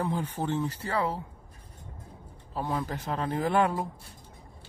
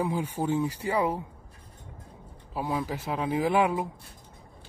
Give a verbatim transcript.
Tenemos el footing mixteado. Vamos a empezar a nivelarlo.